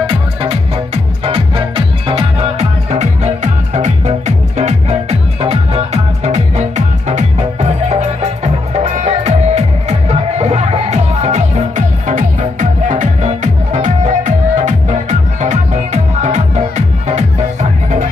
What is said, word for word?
(no speech)